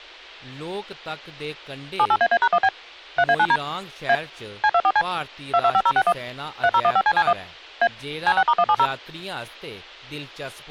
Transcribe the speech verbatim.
लोकतक दे कंढे मोइरांग शैह्‌र च भारती राश्ट्री सैना अजैबघर ऐ, जेह्‌ड़ा यात्रियें आस्तै दिलचस्प